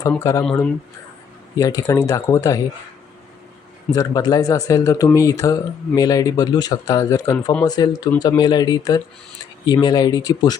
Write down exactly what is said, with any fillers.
Confirm करा म्हणून या ठिकाणी दाखवत आहे. जर बदलायचं असेल तर तुम्ही इथं मेल आय डी बदलू शकता. जर कन्फर्म असेल तुमचा मेल आय डी तर ईमेल आय डीची पुष्टी